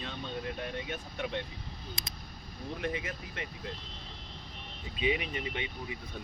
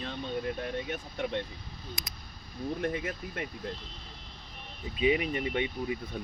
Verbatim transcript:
ਜਾਂ ਮਗਰੇ ਟਾਇਰ ਹੈਗਾ ਸੱਤਰ ਪੈਸੇ, ਮੂਰਲੇ ਹੈਗਾ ਤੀਹ ਪੈਂਤੀ ਪੈਸੇ। ਤੇ ਗੇਅਰ ਇੰਜਨ ਦੀ ਬਾਈ ਪੂਰੀ ਤਸੱਲੀ